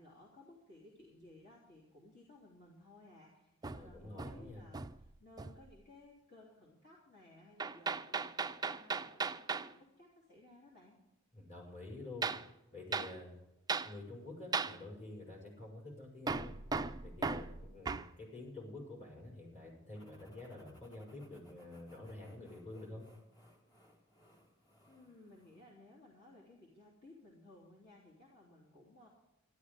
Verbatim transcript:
lỡ có bất kỳ cái chuyện gì đó thì cũng chỉ có mình mình thôi à. Nên là nghĩ là nên có những cái cơn khẩn cấp này hay là phút chắc nó xảy ra đó bạn. Đồng ý luôn. Vậy thì người Trung Quốc á, đôi khi người ta sẽ không có thích nói tiếng Anh. Vậy thì cái tiếng Trung Quốc của bạn á, hiện tại theo như bạn đánh giá là bạn có giao tiếp được rõ ràng với người địa phương được không? Mình nghĩ là nếu mà nói về cái việc giao tiếp bình thường thôi nha thì chắc là mình cũng